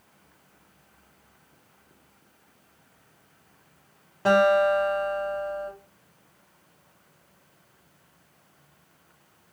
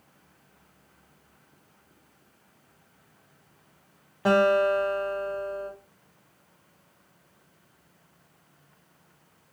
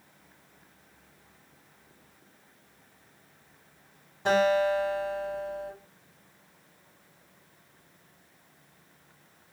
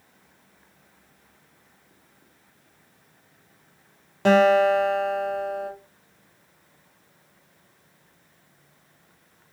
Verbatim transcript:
(no speech)